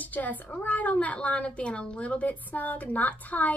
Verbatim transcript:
just right on that line of being a little bit snug, not tight.